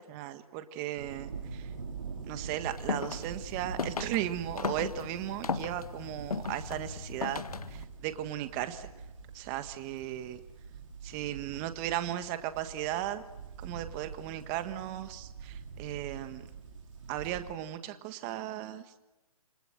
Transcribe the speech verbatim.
Real, porque, no sé, la, la docencia, el turismo o esto mismo lleva como a esa necesidad de comunicarse. O sea, si, si no tuviéramos esa capacidad como de poder comunicarnos, eh, habrían como muchas cosas